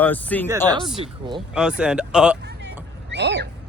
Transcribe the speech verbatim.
Uh, sing yeah, us. That would be cool. Us and uh. Oh.